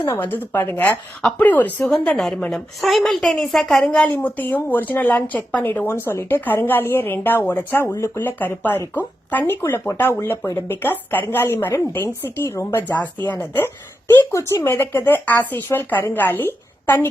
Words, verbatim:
வந்தது பாருங்க, அப்படி ஒரு சுகந்த நறுமணம். சைமல்டேனியஸா கருங்காலி முத்தியும் ஒரிஜினலான்னு செக் பண்ணிடுவோம்னு சொல்லிட்டு கருங்காலியே ரெண்டா உடைச்சா உள்ளுக்குள்ள கருப்பா இருக்கும், தண்ணிக்குள்ள போட்டா உள்ள போயிடும். பிகாஸ் கருங்காலி மரம் டென்சிட்டி ரொம்ப ஜாஸ்தியானது. தீக்குச்சி மிதக்குது ஆஸ் யூஷுவல் கருங்காலி, தண்ணி